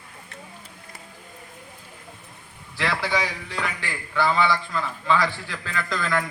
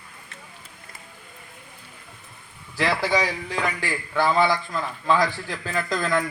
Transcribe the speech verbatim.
జాగ్రత్తగా వెళ్ళి రండి రామలక్ష్మణ, మహర్షి చెప్పినట్టు వినండి.